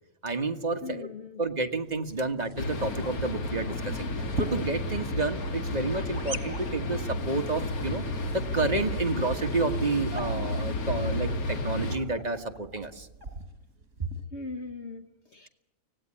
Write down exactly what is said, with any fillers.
I mean, for se- for getting things done, that is the topic of the book we are discussing. So to get things done, it's very much important to take the support of, you know, the current engrossity of the uh, to- like technology that are supporting us. Hmm.